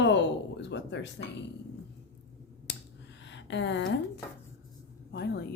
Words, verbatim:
Oh, is what they're saying. And finally,